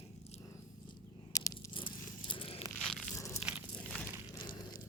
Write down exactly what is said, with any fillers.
(no speech)